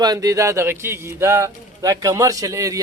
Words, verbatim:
باندې دا دغه کېږي دا دا کمرشل ایریا